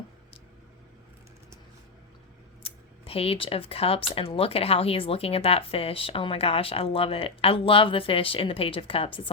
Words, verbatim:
Page of Cups, and look at how he is looking at that fish. Oh my gosh, I love it. I love the fish in the Page of Cups. It's